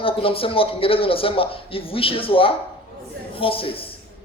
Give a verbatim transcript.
Kuna msemo wa Kiingereza unasema if wishes were horses,